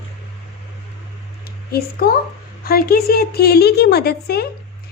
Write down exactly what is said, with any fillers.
इसको हल्की सी हथेली की मदद से